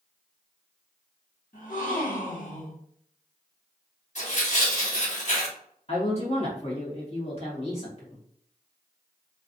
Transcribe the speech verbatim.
I will do one up for you if you will tell me something.